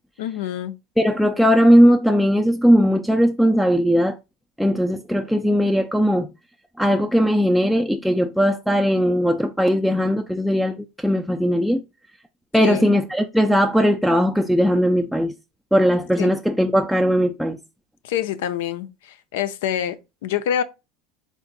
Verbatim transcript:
Ujú. Pero creo que ahora mismo también eso es como mucha responsabilidad, entonces creo que sí me iría como algo que me genere y que yo pueda estar en otro país viajando, que eso sería algo que me fascinaría, pero Sí, sin estar estresada por el trabajo que estoy dejando en mi país, por las sí, personas que tengo a cargo en mi país. sí, sí, también. Este, yo creo.